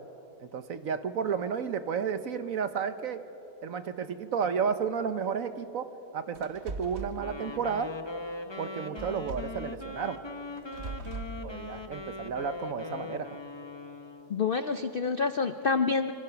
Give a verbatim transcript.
Entonces ya tú por lo menos ahí le puedes decir, mira, ¿sabes qué? El Manchester City todavía va a ser uno de los mejores equipos, a pesar de que tuvo una mala temporada, porque muchos de los jugadores se le lesionaron. Podrías empezarle a hablar como de esa manera. Bueno, sí tienes razón. También